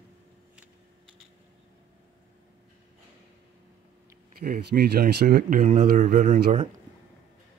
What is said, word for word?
Okay, it's me, Johnny Subic, doing another Veterans Art.